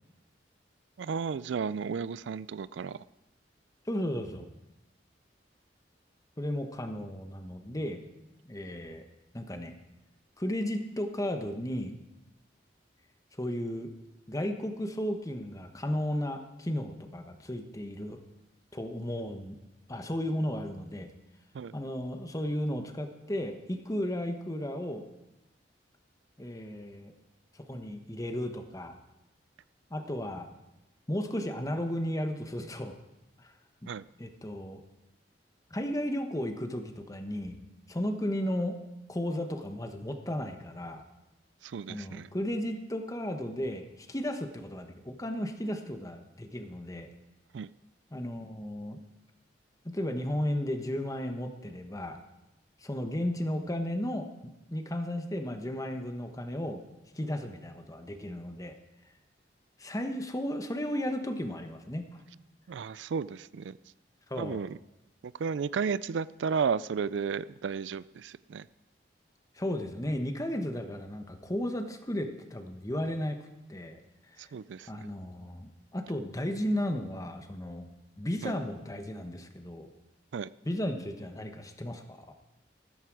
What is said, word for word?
ああ、じゃあ、あの、親御さんとかから。そうそうそうそう。それも可能なので、えーなんかね、クレジットカードにそういう外国送金が可能な機能とかがついていると思う、あ、そういうものがあるので、はい。あの、そういうのを使って、いくらいくらを、えーそこに入れるとか、あとは、もう少しアナログにやるとすると、はい。えっと、海外旅行行く時とかに、その国の口座とかまず持たないから、そうあの、ですね。クレジットカードで引き出すってことができる。お金を引き出すってことができるので、はい。あの、例えば日本円でじゅうまん円持ってれば、その現地のお金の、に換算して、まあ、じゅうまん円分のお金を引き出すみたいなことができるので、最そう、それをやる時もありますね。ああ、そうですね。多分、そう。僕のにかげつだったら、それで大丈夫ですよね。そうですね。にかげつだからなんか口座作れって多分言われなくって、そうですあね。の、あと大事なのは、その、ビはい。ザも大事なんですけど、はい。ビザについては何か知ってますか？